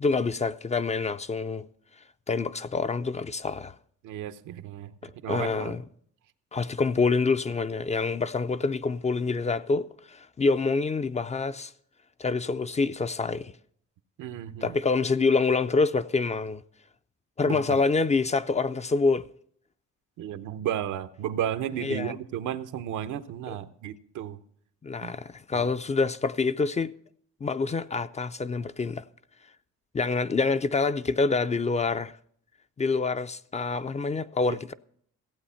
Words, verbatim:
Itu nggak bisa kita main langsung tembak satu orang tuh nggak bisa. Iya sih, ya, uh, harus dikumpulin dulu semuanya. Yang bersangkutan dikumpulin jadi satu, diomongin, dibahas, cari solusi, selesai. Hmm. Tapi kalau misalnya diulang-ulang terus berarti emang permasalahannya di satu orang tersebut. Iya, bebal lah. Bebalnya di dia, iya. Cuman semuanya kena gitu. Nah, kalau sudah seperti itu sih bagusnya atasan yang bertindak. Jangan jangan kita lagi, kita udah di luar di luar uh, apa namanya power kita.